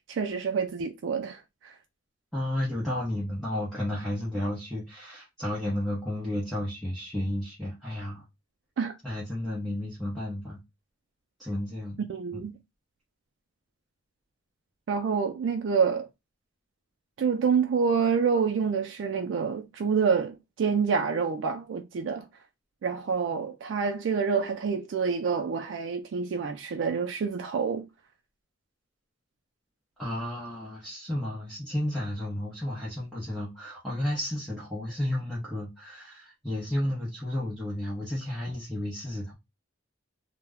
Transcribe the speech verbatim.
确实是会自己做的。啊，有道理的，那我可能还是得要去找点那个攻略教学学一学。哎呀，这还真的没没什么办法，只能这样。嗯，嗯，然后那个就是东坡肉用的是那个猪的肩胛肉吧，我记得。然后它这个肉还可以做一个我还挺喜欢吃的，就是狮子头。啊，是吗？是肩胛肉吗？这我还真不知道。哦，原来狮子头是用那个，也是用那个猪肉做的呀。我之前还一直以为狮子头。